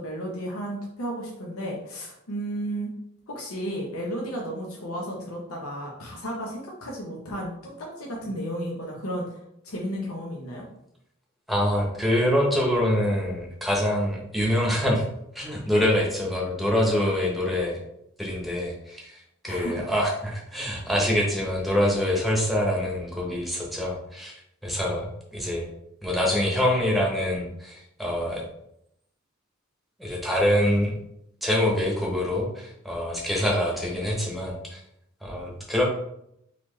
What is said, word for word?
멜로디 한 투표하고 싶은데, 음, 혹시 멜로디가 너무 좋아서 들었다가 가사가 생각하지 못한 톱딱지 같은 내용이거나 그런 재밌는 경험이 있나요? 아, 그런 쪽으로는 가장 유명한 노래가 있죠. 바로 노라조의 노래들인데, 그, 아, 아시겠지만, 노라조의 설사라는 곡이 있었죠. 그래서 이제, 뭐 나중에 형이라는, 어, 이제 다른 제목의 곡으로, 어, 개사가 되긴 했지만, 어, 그렇,